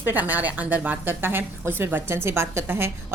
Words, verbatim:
फिर हमारे अंदर बात करता है और फिर वचन से बात करता है।